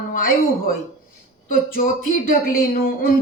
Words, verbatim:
આવ્યું હોય તો ચોથી ઢગલીનું